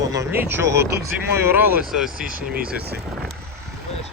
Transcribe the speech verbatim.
Воно нічого, тут зимою оралося в січні місяці.